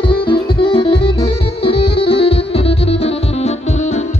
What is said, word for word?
(no speech)